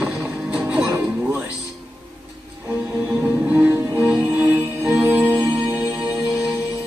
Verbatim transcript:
What a wuss.